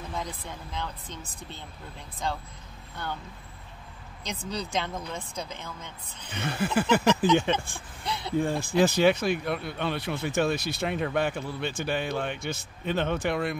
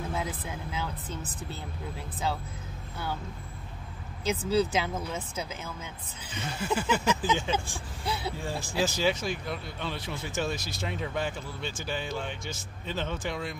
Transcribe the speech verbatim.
the medicine, and now it seems to be improving. So um, it's moved down the list of ailments. yes, yes, yes. She actually, I don't know if she wants me to tell this, she strained her back a little bit today, like just in the hotel room.